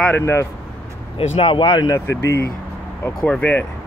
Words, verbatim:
wide enough. It's not wide enough to be a Corvette.